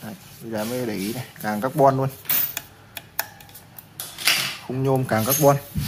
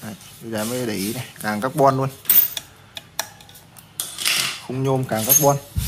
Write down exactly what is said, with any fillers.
Đấy, bây giờ mới để ý này, càng carbon luôn, khung nhôm càng carbon.